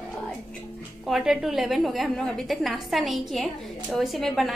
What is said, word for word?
quarter to eleven हो गया, हम लोग अभी तक नाश्ता नहीं किए, तो इसे मैं बना